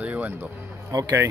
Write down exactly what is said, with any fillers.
Digo en dos. Ok.